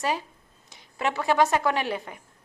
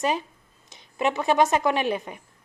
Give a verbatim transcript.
¿Sí? Pero ¿qué pasa con el F?